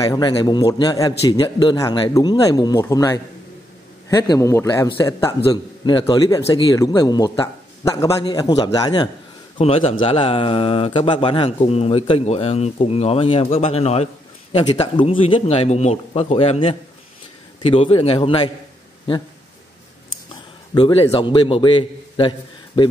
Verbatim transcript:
Ngày hôm nay ngày mùng một nhá, em chỉ nhận đơn hàng này đúng ngày mùng một hôm nay. Hết ngày mùng một là em sẽ tạm dừng. Nên là clip em sẽ ghi là đúng ngày mùng một tặng tặng các bác nhé, em không giảm giá nhá. Không nói giảm giá là các bác bán hàng cùng với kênh của em, cùng nhóm anh em các bác ấy nói. Em chỉ tặng đúng duy nhất ngày mùng một bác hộ em nhé. Thì đối với ngày hôm nay nhé, đối với lại dòng bê em bê đây,